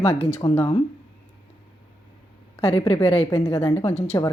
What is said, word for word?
మగ్గించుకుందాం. Curry prepare అయిపోయింది కదండి. కొంచెం చివరి